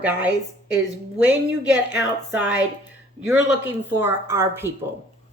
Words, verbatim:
guys, is when you get outside, you're looking for our people.